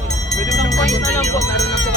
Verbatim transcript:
Pwede mo siyang pagpunta lang po. Meron na po